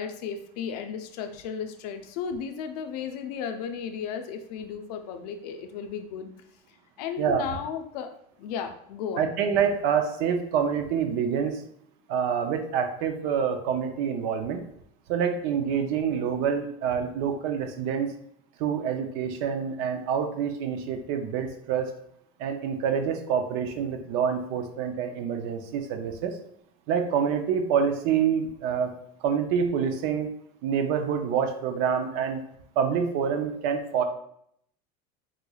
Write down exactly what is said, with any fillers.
safety and structural restraints. So these are the ways in the urban areas, if we do for public, it, it will be good. And Yeah, now, co- yeah, go I on. think like a safe community begins uh, with active uh, community involvement. So like engaging local uh, local residents through education and outreach initiative builds trust and encourages cooperation with law enforcement and emergency services. Like community policy, uh, community policing, neighborhood watch program, and public forum can